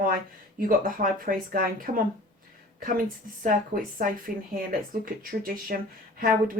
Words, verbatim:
Why you got the High Priest going, come on, come into the circle, it's safe in here. Let's look at tradition. How would we